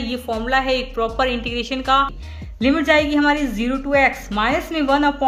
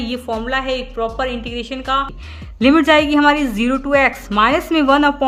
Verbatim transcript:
ये फॉर्मूला है एक प्रॉपर इंटीग्रेशन का। लिमिट जाएगी हमारी जीरो टू एक्स माइनस में वन अपॉन